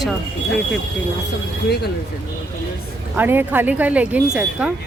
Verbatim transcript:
अच्छा थ्री फिफ्टीला सगळे कलर्स आहेत. आणि हे खाली काय लेगिन्स आहेत का?